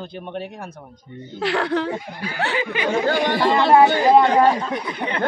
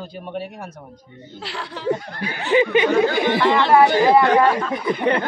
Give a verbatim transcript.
Ojo makan kan sama.